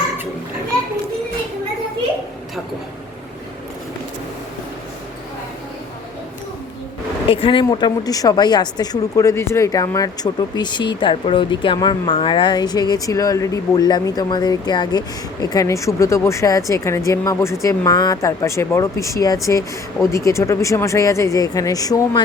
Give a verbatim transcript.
থাকো। এখানে মোটামুটি সবাই আসতে শুরু করে দিয়েছিল। এটা আমার ছোট পিসি, তারপরে ওদিকে আমার মারা এসে গেছিলো অলরেডি, বললামই তোমাদেরকে আগে। এখানে সুব্রত বসে আছে, এখানে জেম্মা বসেছে, মা, তার পাশে বড় পিসি আছে, ওদিকে ছোট পিসি মশাই আছে, যে এখানে সোম